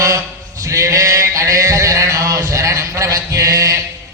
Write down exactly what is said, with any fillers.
श्री वेंकटेश शरणो शरणं प्रपद्ये।